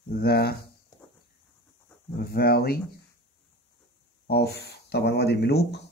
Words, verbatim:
the valley of طبعا وادي الملوك